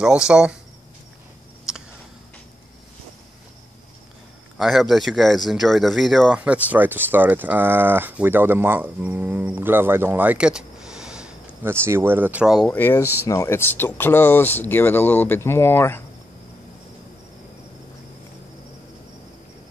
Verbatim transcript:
Also, I hope that you guys enjoy the video. Let's try to start it uh, without a um, glove. I don't like it. Let's see where the throttle is. No, it's too close. Give it a little bit more.